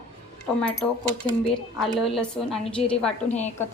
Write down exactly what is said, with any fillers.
tomato, कोथिंबीर, आलं, लसूण आणि जिरे वाटून हे एकत्र